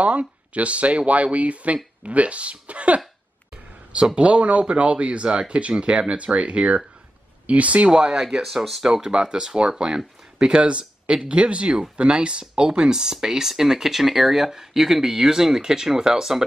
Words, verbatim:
wrong, just say why we think this. So blowing open all these uh, kitchen cabinets right here, you see why I get so stoked about this floor plan. Because it gives you the nice open space in the kitchen area. You can be using the kitchen without somebody